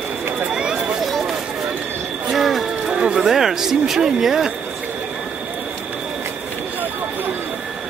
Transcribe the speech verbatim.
Yeah, over there, steam train, yeah.